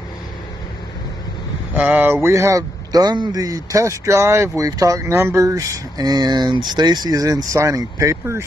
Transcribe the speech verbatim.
Uh, we have done the test drive. We've talked numbers, and Stacy is in signing papers.